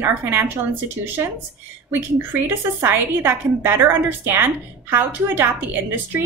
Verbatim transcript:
our financial institutions, we can create a society that can better understand how to adapt the industry